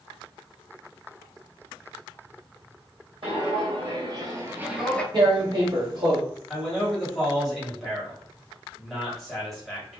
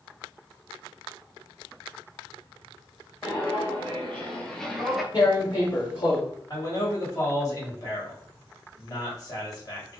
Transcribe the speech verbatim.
Tearing paper, close. I went over the falls in a barrel. Not satisfactory.